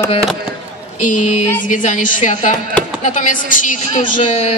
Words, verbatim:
i zwiedzanie świata. Natomiast ci, którzy